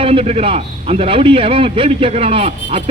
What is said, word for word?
வந்துட்டு இருக்கிறான். அந்த ரவுடியை அவன் கேள்வி கேட்கிறானோ